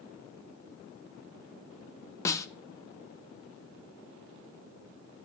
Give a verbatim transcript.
(no speech)